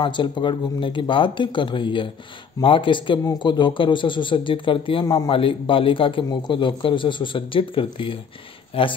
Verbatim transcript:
आंचल पकड़ घूमने की बात कर रही है। माँ किसके मुंह को धोकर उसे सुसज्जित करती है? माँ बालिका के मुंह को धोकर उसे सुसज्जित करती है। ऐसे